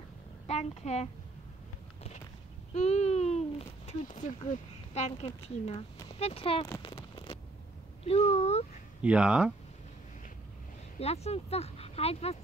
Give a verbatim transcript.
Danke. Mmh, tut so gut. Danke, Tina. Bitte. Luke? Ja? Lass uns doch halt was